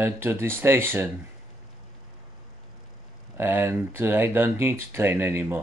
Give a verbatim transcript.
to the station, and I don't need to train anymore.